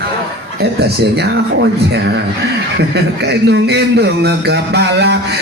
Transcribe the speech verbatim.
Eta sia nyaho nya. Kainung indung ngegapala